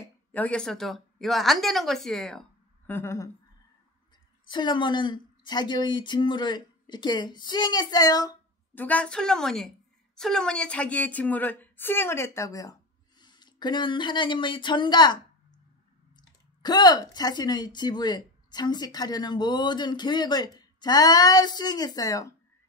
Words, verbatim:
여기서도 이거 안 되는 것이에요. 솔로몬은 자기의 직무를 이렇게 수행했어요. 누가? 솔로몬이. 솔로몬이 자기의 직무를 수행을 했다고요. 그는 하나님의 전가, 그 자신의 집을 장식하려는 모든 계획을 잘 수행했어요.